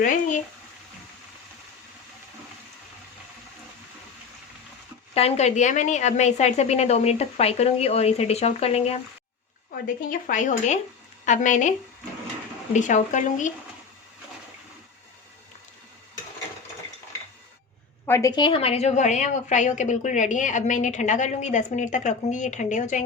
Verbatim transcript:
रहेंगे। टर्न कर दिया है मैंने। अब मैं इस साइड से भी इन्हें दो मिनट तक फ्राई करूँगी और इसे डिश आउट कर लेंगे हम। और देखें ये फ्राई हो गए। अब मैं इन्हें डिश आउट कर लूँगी। और देखिए हमारे जो बड़े हैं वो फ्राई होकर बिल्कुल रेडी हैं। अब मैं इन्हें ठंडा कर लूँगी, दस मिनट तक रखूँगी, ये ठंडे हो जाएंगे।